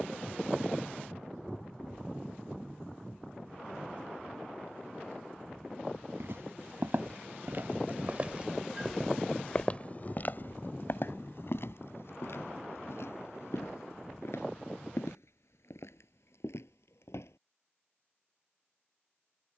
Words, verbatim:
(no speech)